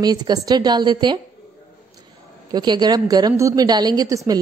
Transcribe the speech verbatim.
में कस्टर्ड डाल देते हैं, क्योंकि अगर हम गर्म दूध में डालेंगे तो इसमें